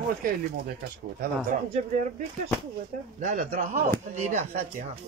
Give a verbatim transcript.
واش كاين اللي موضي كشكوت هذا درا نجيب لي ربي كشكوت لا لا درا ها خليناه خالتي ها